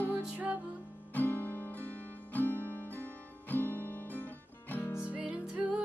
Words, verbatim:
more trouble speeding through